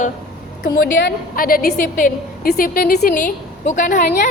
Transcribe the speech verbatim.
Kemudian ada disiplin. Disiplin di sini bukan hanya